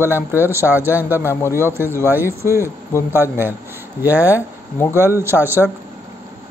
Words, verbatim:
Mughal empire Shahjahan in the memory of his wife Mumtaz Mahal. यह मुगल शासक